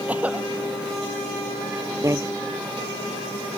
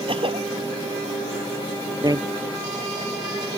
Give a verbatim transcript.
Vas-y.